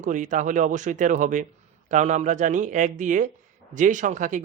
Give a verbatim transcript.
করি তাহলে অবশ্যই তেরো হবে, কারণ আমরা জানি এক দিয়ে যেই সংখ্যাকে